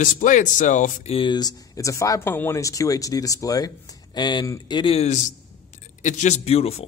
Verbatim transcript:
display itself is, it's a five point one inch Q H D display, and it is, it's just beautiful.